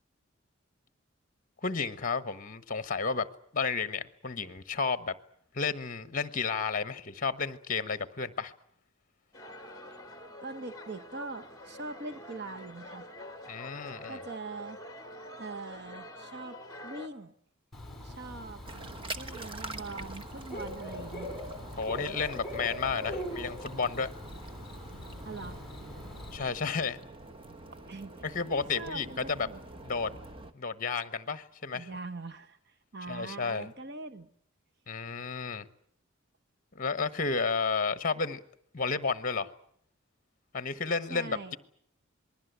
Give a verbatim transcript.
คุณหญิงครับผมสงสัยว่าแบบตอนเด็กๆเนี่ยคุณหญิงชอบแบบเล่นเล่นกีฬาอะไรไหมหรือชอบเล่นเกมอะไรกับเพื่อนปะตอนเด็กๆก็ชอบเล่นกีฬาอยู่นะคะอืมอืมก็จะเอ่อชอบวิ่งชอบเล่นวอลเลย์บอลฟุตบอลอะไรอย่างเงี้ยโหนี่เล่นแบบแมนมากนะมีทั้งฟุตบอลด้วยอ๋อเหรอใช่ใช่ก็คือปกติผู้หญิงก็จะแบบโดดโดดยางกันปะใช่ไหมยางเหรออ่าใช่ใช่อันนั้นก็เล่นอืมแล้วแล้วคือเอ่อชอบเล่นวอลเลย์บอลด้วยเหรออันนี้คือเล่นใช่เล่นแบบจริง